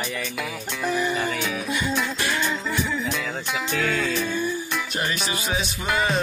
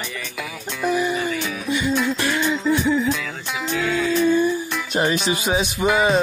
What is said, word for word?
Cari successful.